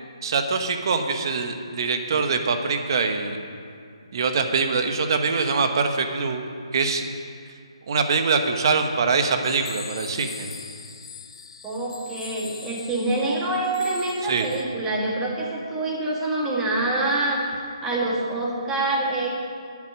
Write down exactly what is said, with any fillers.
Satoshi Kon, que es el director de Paprika y, y otras películas, hizo otra película que se llama Perfect Blue, que es una película que usaron para esa película, para el cisne. Ok, el Cisne Negro es tremenda sí. película, yo creo que se estuvo incluso nominada a los Oscar. Eh,